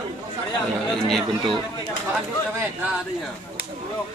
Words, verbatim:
Ini bentuk